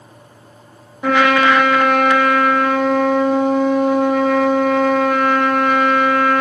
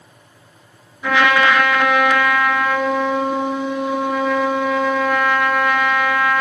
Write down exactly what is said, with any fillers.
(no speech)